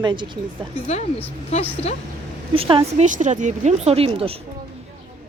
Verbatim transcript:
Bence ikimizde. Güzelmiş. Kaç lira? Üç tanesi beş lira diye biliyorum. Sorayım dur.